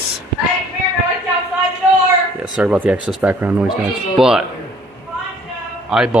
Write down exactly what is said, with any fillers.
Hey, come here, go outside the door. Yeah, sorry about the excess background noise, guys. But I bought